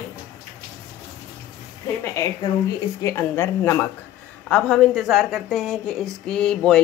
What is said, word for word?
फिर मैं ऐड करूँगी इसके अंदर नमक। अब हम इंतज़ार करते हैं कि इसकी बॉयल